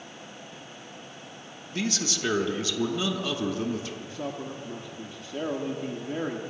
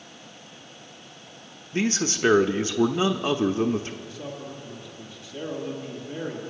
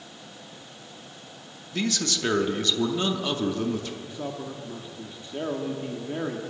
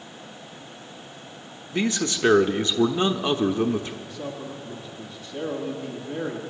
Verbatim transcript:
These Hesperides were none other than the three. Suffer must necessarily be very